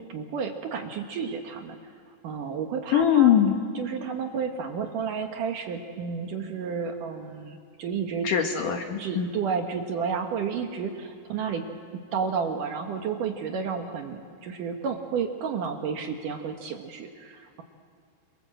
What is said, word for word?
不会不敢去拒绝他们。嗯，我会怕他嗯。就是他们会反过头来开始，嗯，就是，嗯，就一直指责是吗？指嗯。对，指责呀，或者一直从那里叨叨我，然后就会觉得让我很就是更会更浪费时间和情绪。